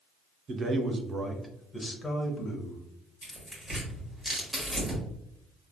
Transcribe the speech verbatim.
The day was bright, the sky blue.